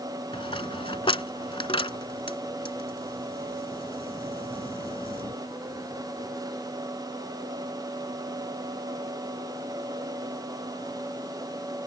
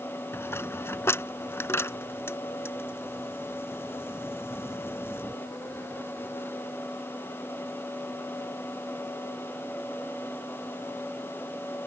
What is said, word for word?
(no speech)